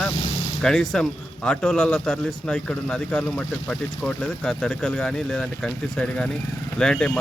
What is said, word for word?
కనీసం ఆటోలలో తరలిస్తున్న ఇక్కడ ఉన్న అధికారులు మట్టుకు పట్టించుకోవట్లేదు. తడకలు కానీ లేదంటే కంటి సైడ్ కానీ లేదంటే